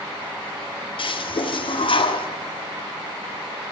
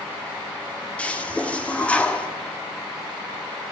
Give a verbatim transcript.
(no speech)